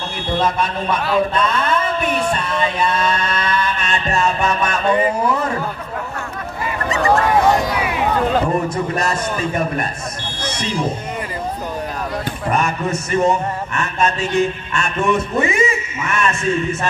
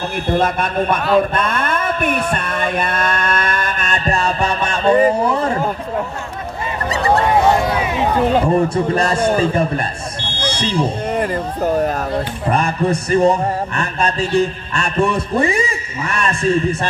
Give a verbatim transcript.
Mengidolakan Makmur, tapi sayang ada apa Makmur? tujuh belas tiga belas Siwo. Bagus Siwo, angka tinggi Agus, wih masih bisa.